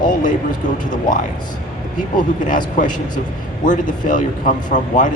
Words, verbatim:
All labors go to the whys. The people who can ask questions of where did the failure come from, why did